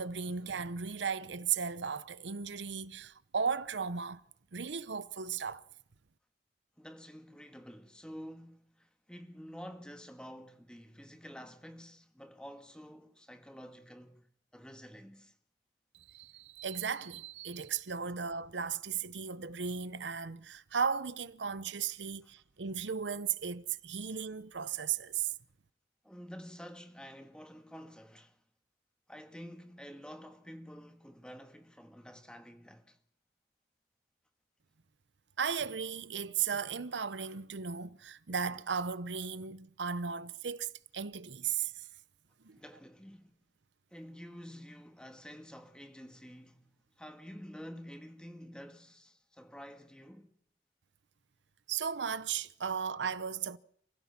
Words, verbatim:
The brain can rewrite itself after injury or trauma. Really hopeful stuff. That's incredible. So it's not just about the physical aspects, but also psychological resilience. Exactly. It explores the plasticity of the brain and how we can consciously influence its healing processes. Um, that's such an important concept. I think a lot of people could benefit from understanding that. I agree, it's uh, empowering to know that our brain are not fixed entities. Definitely. It gives you a sense of agency. Have you learned anything that's surprised you? So much uh, I was